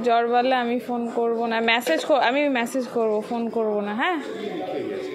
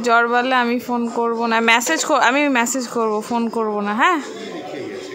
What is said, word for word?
জ্বর বাড়লে আমি ফোন করব না, মেসেজ আমি মেসেজ করব, ফোন করব না। হ্যাঁ